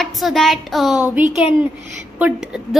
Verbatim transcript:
so that uh, we can put